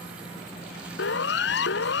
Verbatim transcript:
(no speech)